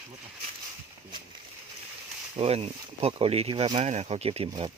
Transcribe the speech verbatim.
เพราะว่าพวกเกาหลีที่ว่ามาน่ะเขาเก็บถิ่มครับ